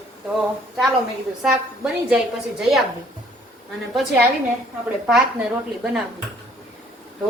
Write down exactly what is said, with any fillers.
તો ચાલો મેં કીધું શાક બની જાય પછી જઈ આવવી અને પછી આવીને આપણે ભાત ને રોટલી બનાવવી. તો